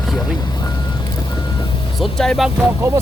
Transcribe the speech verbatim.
เขียวนี่สนใจบางกอกโทรมา